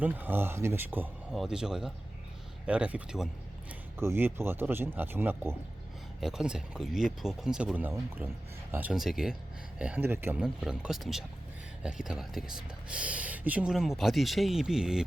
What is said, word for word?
아, 뉴멕시코 어디죠 거기가? 에어리아 오십일 그 유에프오가 떨어진 아 경락고 예, 컨셉 그 유에프오 컨셉으로 나온 그런 아, 전 세계에 예, 한 대밖에 없는 그런 커스텀샵 예, 기타가 되겠습니다. 이 친구는 뭐 바디 쉐입이